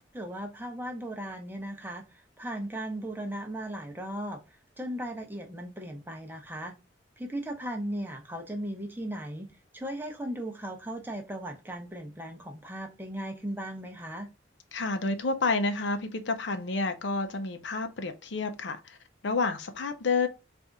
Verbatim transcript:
หรือว่าภาพวาดโบราณเนี่ยนะคะผ่านการบูรณะมาหลายรอบจนรายละเอียดมันเปลี่ยนไปนะคะพิพิธภัณฑ์เนี่ยเขาจะมีวิธีไหนช่วยให้คนดูเขาเข้าใจประวัติการเปลี่ยนแปลงของภาพได้ง่ายขึ้นบ้างไหมคะค่ะโดยทั่วไปนะคะพิพิธภัณฑ์เนี่ยก็จะมีภาพเปรียบเทียบค่ะระหว่างสภาพเดิม